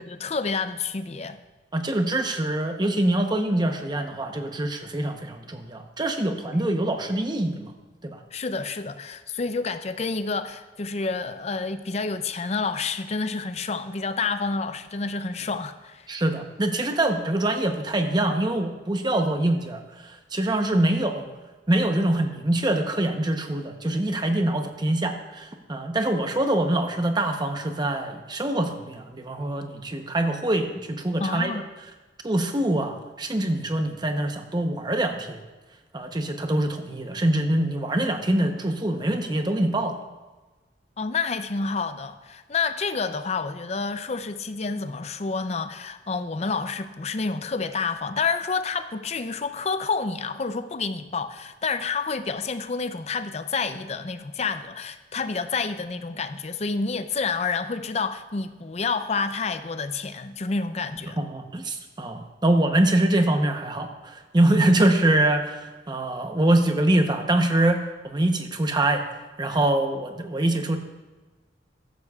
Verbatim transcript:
有特别大的区别。啊，这个支持，尤其你要做硬件实验的话，这个支持非常非常的重要。这是有团队有老师的意义嘛，对吧？是的，是的，所以就感觉跟一个就是呃比较有钱的老师真的是很爽，比较大方的老师真的是很爽。是的，那其实在我这个专业不太一样，因为我不需要做硬件，其实上是没有没有这种很明确的科研支出的，就是一台电脑走天下啊、呃。但是我说的我们老师的大方是在生活层面。比方说你去开个会，去出个差的，住宿啊，甚至你说你在那儿想多玩两天，啊、呃，这些他都是同意的，甚至你玩那两天的住宿没问题，也都给你报了。哦，那还挺好的。那这个的话，我觉得硕士期间怎么说呢？嗯、呃，我们老师不是那种特别大方，当然说他不至于说克扣你啊，或者说不给你报，但是他会表现出那种他比较在意的那种价格，他比较在意的那种感觉，所以你也自然而然会知道你不要花太多的钱，就是那种感觉。哦，哦那我们其实这方面还好，因为就是呃，我举个例子啊，当时我们一起出差，然后我我一起出。